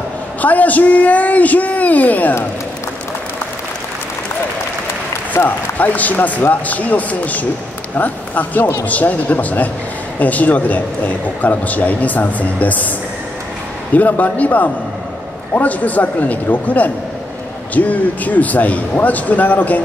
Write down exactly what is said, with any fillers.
林英信。さあ対しますはシード選手かな、あ昨日の試合で出ましたね、えー、シード枠で、えー、ここからの試合に参戦です。リブナンバーにばん、同じくスラックの歴ろくねん、じゅうきゅうさい、同じく長野県